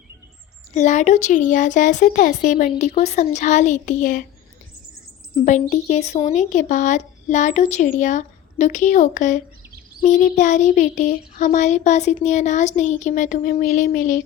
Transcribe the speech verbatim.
लाडो चिड़िया जैसे तैसे बंटी को समझा लेती है। बंटी के सोने के बाद लाडो चिड़िया दुखी होकर, मेरे प्यारे बेटे, हमारे पास इतने अनाज नहीं कि मैं तुम्हें मेले में ले